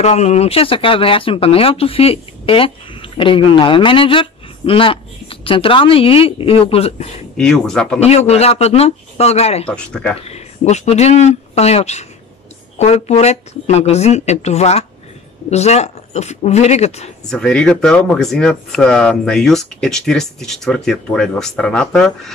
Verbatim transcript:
ровно момче, се казва Ясмин Панайотов и е регионален менеджер на Централна и Югозападна и Югозападна България. Точно така. Господин Панайотов, кой поред магазин е това за веригата? За веригата магазинът а, на Юск е четиридесет и четвъртият поред в страната.